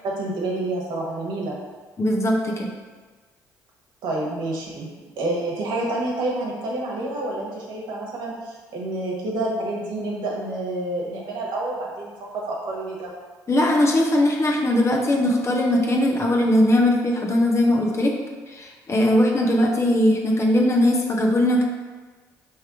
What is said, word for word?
لفت انتباهي ليها الصراحة، جميلة. بالضبط كده. طيب ماشي. آآ في حاجة تانية طيب هنتكلم عليها والّا أنتِ شايفة مثلًا إن كده الحاجات دي نبدأ ن نعملها الأول وبعدين نفكّر في أفكار جديدة؟ لأ، أنا شايفة إن إحنا إحنا دلوقتي نختار المكان الأول اللي نعمل فيه الحضانة زي ما قُلت لِك، آآ وإحنا دلوقتي إحنا كلّمنا ناس فجابوا لنا